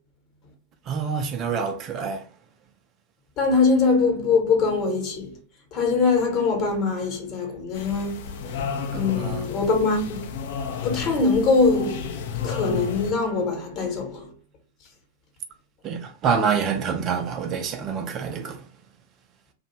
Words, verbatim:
啊，雪纳瑞好可爱。但他现在不不不跟我一起，他现在他跟我爸妈一起在国内，因为嗯，我爸妈不太能够，可能让我把他带走。对啊，爸妈也很疼他吧？我在想，那么可爱的狗。